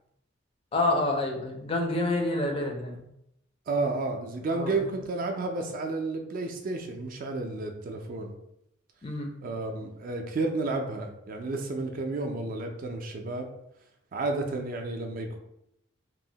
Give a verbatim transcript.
اه اه ايوه، جان جيم هي دي اللي لعبتها. اه اه ذا جان جيم كنت العبها بس على البلاي ستيشن مش على التلفون. امم. آم، آه كثير بنلعبها يعني، لسه من كم يوم والله لعبت انا والشباب. عادة يعني لما يكون